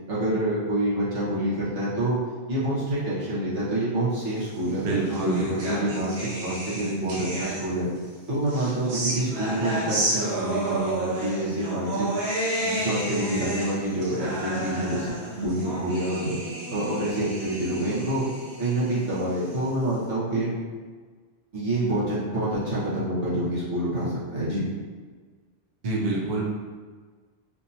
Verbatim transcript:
अगर कोई बच्चा बुली करता है तो ये बहुत स्ट्रिक्ट एक्शन लेता है, तो ये बहुत सेफ स्कूल है, फिर जो बिल्कुल, ये क्या बच्चे मानसिक स्वास्थ्य के लिए बहुत अच्छा स्कूल है। तो मैं मानता हूँ किसी भी स्कूल को पैसे भरने की नहीं करनी है, ऐसी मानसिक स्वास्थ्य को गिराने वाली जो एक्टिविटीज़ हैं, जैसे बुलिंग हो गया और अ, और ऐसी एक्टिविटीज़ हो गई, इनको कहीं न कहीं दबाए। तो मैं मानता हूँ कि ये बहुत ज बहुत अच्छा कदम होगा जो कि स्कूल उठा सकता है। जी। जी, बिल्कुल।